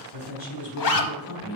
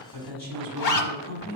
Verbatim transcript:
But then she was really